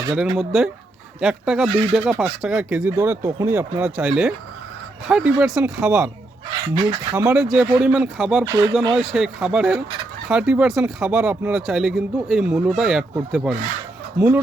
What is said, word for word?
বাজারের মধ্যে এক টাকা দুই টাকা পাঁচ টাকা কেজি দরে, তখনই আপনারা চাইলে থার্টি পার্সেন্ট খাবার, খামারের যে পরিমাণ খাবার প্রয়োজন হয় সেই খাবারের থার্টি পার্সেন্ট খাবার আপনারা চাইলে কিন্তু এই মূলোটা অ্যাড করতে পারেন। মূলো